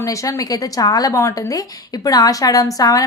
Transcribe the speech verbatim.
Combination మీకైతే చాలా బాగుంటుంది. ఇప్పుడు ఆషాఢం శ్రావణ